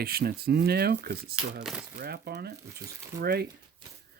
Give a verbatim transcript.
It's new because it still has this wrap on it, which is great.